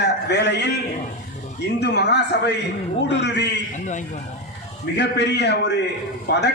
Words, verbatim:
வேளையில் இந்து மகாசபை ஊடுருவி மிகப்பெரிய ஒரு பத